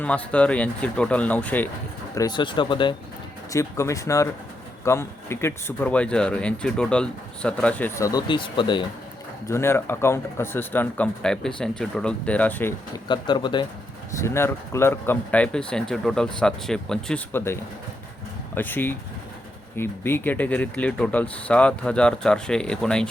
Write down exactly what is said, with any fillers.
मास्तर यांची टोटल नऊशे त्रेसष्ट पदे, चीफ कमिशनर कम तिकीट सुपरवायझर यांची टोटल सतराशे सदोतीस पदे, ज्युनियर अकाउंट असिस्टंट कम टायपिस्ट यांची टोटल तेराशे एकाहत्तर पदे, सिनियर क्लर्क कम टायपिस्ट यांची टोटल सातशे पंचवीस पदे, अशी ही बी कॅटेगरीतली टोटल सात हजार चारशे एकोणऐंशी